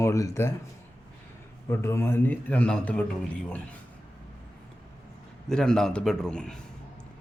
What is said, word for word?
മുകളിലത്തെ ബെഡ്റൂം അതിന് രണ്ടാമത്തെ ബെഡ്റൂമിലേക്ക് പോകണം. ഇത് രണ്ടാമത്തെ ബെഡ്റൂം.